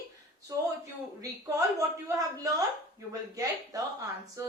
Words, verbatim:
So if you recall what you have learned, you will get the answer.